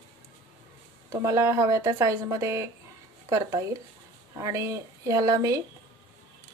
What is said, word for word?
तुम्हाला हव्या त्या साईजमध्ये करता येईल. आणि ह्याला मी